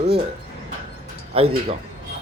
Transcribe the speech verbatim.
ஐதீகம்.